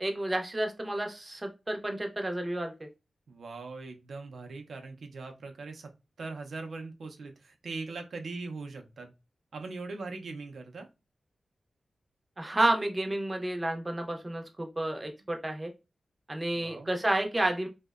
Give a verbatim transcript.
एक जास्तीत जास्त मला सत्तर पंच्याहत्तर हजार व्ह्यू आलते. वॉव! एकदम भारी. कारण की ज्या प्रकारे सत्तर हजार पर्यंत पोहोचलेत, ते एक लाख कधीही होऊ शकतात. आपण एवढे भारी गेमिंग करता? हां, मी गेमिंगमध्ये लहानपणापासूनच खूप अ, एक्सपर्ट आहे आणि वॉव! कसं आहे, की आधी